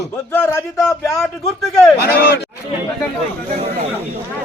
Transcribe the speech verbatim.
బొజ్జ Rajitha bat గుర్తుకే